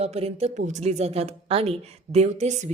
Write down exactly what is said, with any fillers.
पर्यंत पोहोचली जातात आणि देव ते